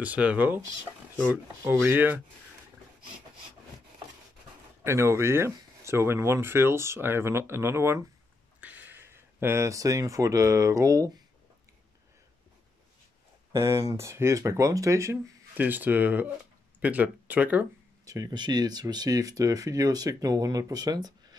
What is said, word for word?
the servo. So over here and over here. So when one fails, I have an another one. Uh, same for the roll. And here's my ground station. This is the PitLab tracker. So you can see it's received the video signal one hundred percent.